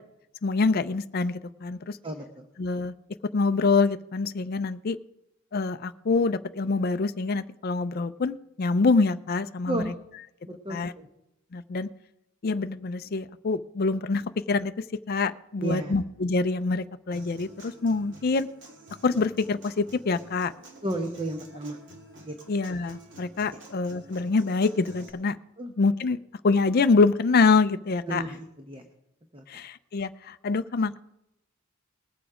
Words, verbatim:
semuanya nggak instan gitu kan. Terus, Betul betul. eee, ikut ngobrol gitu kan sehingga nanti, eee, aku dapat ilmu baru sehingga nanti kalau ngobrol pun nyambung ya Kak sama Betul, mereka gitu betul kan. betul. Bener dan iya bener bener sih aku belum pernah kepikiran itu sih Kak buat Iya. mempelajari yang mereka pelajari. Terus mungkin aku harus berpikir positif ya Kak. Betul itu yang pertama, gitu. Iya mereka, eee, sebenarnya baik gitu kan karena Betul. mungkin akunya aja yang belum kenal gitu ya Kak. Nah itu dia, betul. Iya, aduh Kak mak